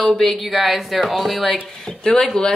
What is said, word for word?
so big, you guys. They're only like, they're like less